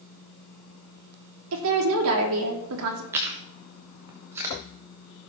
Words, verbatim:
If there is no diarrhea, the consequence